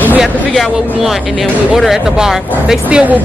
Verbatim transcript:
and we have to figure out what we want, and then we order at the bar. They still will